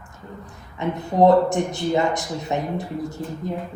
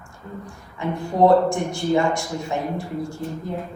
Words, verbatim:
And what did you actually find when you came here?